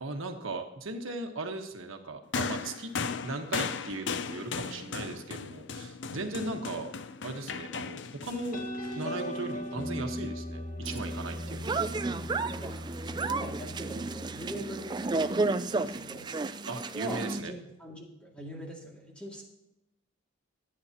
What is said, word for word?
あ、なんか、全然あれですね、なんか、まあ、ま、月何回っていうのにもよるかもしんないですけれども、全然なんか、あれですね、あの、他の習い事よりも断然安いですね。いちまんいかないっていうことですね。あ、これはさ、あ、有名ですね。有名ですよね。いちにち